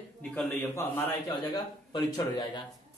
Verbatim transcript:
निकल रही है, आपको एम आर आई क्या हो जाएगा, परीक्षण हो जाएगा।